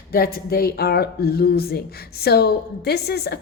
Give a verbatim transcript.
that they are losing. So this is a